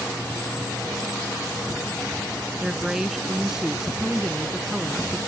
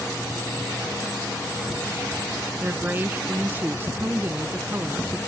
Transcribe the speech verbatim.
Their grayish green suit toned in with the color of the